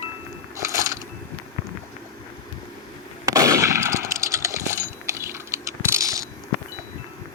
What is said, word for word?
(no speech)